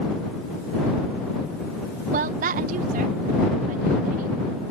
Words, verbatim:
Well, that I do, sir.